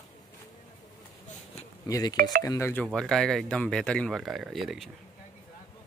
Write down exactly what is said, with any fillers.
ये देखिए इसके अंदर जो वर्क आएगा एकदम बेहतरीन वर्क आएगा, ये देखिए।